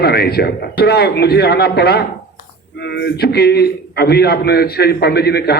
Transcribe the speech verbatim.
नहीं चाहता। दूसरा मुझे आना पड़ा, चूंकि अभी आपने पांडे जी ने कहा